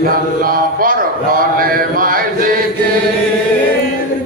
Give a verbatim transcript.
আল্লাহ পর কলে মাই জিকির